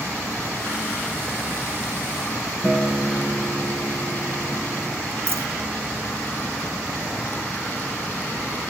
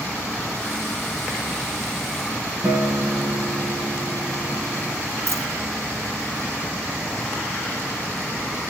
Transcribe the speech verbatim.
(no speech)